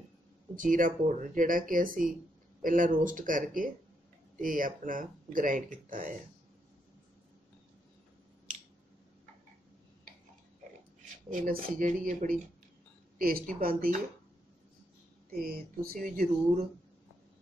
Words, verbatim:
जीरा पाउडर जिहड़ा कि असी पहला रोस्ट करके ते अपना ग्राइंड किया है। ये लस्सी जिहड़ी है बड़ी टेस्टी बनती है, तो तुसी भी जरूर